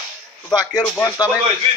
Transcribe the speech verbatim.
O vaqueiro Vando também.